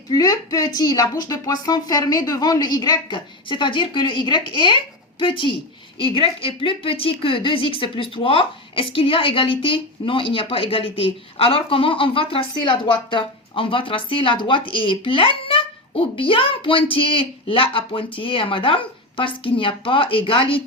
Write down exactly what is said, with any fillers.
plus petit. La bouche de poisson fermée devant le Y. C'est-à-dire que le Y est petit. Y est plus petit que deux x plus trois. Est-ce qu'il y a égalité? Non, il n'y a pas égalité. Alors, comment on va tracer la droite? On va tracer la droite est pleine ou bien pointillée? Là, à pointillée, madame, parce qu'il n'y a pas égalité.